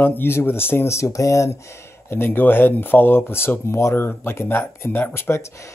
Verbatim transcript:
Use it with a stainless steel pan, and then go ahead and follow up with soap and water, like in that in that respect.